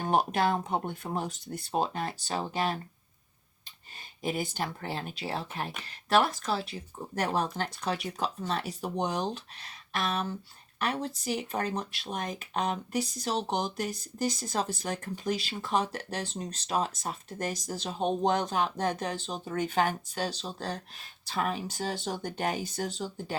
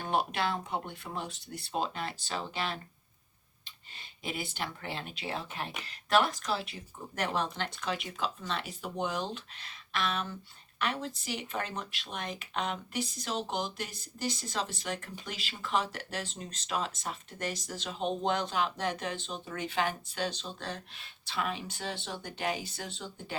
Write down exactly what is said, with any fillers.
locked down probably for most of this fortnight. So again, it is temporary energy. Okay, the last card you've got, well, the next card you've got from that is the World. Um, I would see it very much like um, this is all good. This this is obviously a completion card. That there's new starts after this. There's a whole world out there. There's other events. There's other times. There's other days. There's other